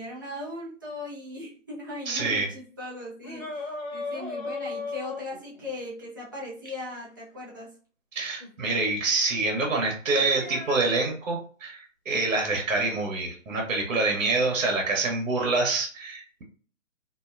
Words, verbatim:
Era un adulto y ay, no, muy Sí. chistoso, sí. Sí, sí, muy buena. ¿Y qué otra así que, que se aparecía, te acuerdas? Mire, y siguiendo con este tipo de elenco, eh, las de Scary Movie, una película de miedo, o sea, la que hacen burlas